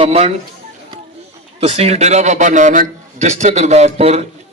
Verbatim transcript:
ਅਮਨ, ਤਹਿਸੀਲ Dera Baba Nanak, district Gurdaspur.